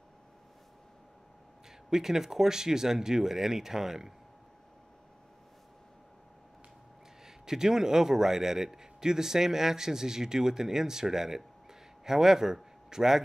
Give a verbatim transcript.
We can of course use undo at any time. To do an override edit, do the same actions as you do with an insert edit. However, drag